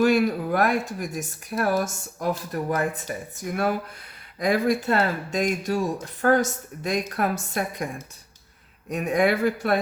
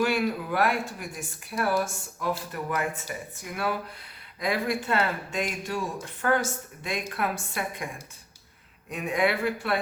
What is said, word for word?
doing right with this chaos of the Whiteheads. You know, every time they do first, they come second. In every place